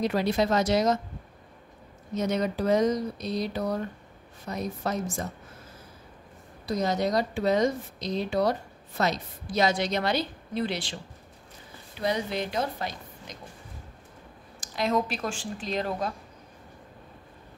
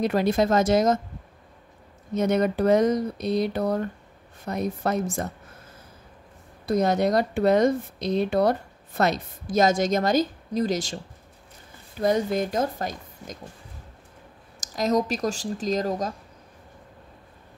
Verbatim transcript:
Twenty five आ जाएगा, यह आ जाएगा ट्वेल्व, एट और फाइव, फाइव ज़ा, तो यह आ जाएगा ट्वेल्व, एट और फाइव, यह आ जाएगी हमारी न्यू रेशो, ट्वेल्व, एट और फाइव। देखो, आई होप ये क्वेश्चन क्लियर होगा।